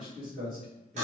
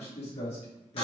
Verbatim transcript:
discussed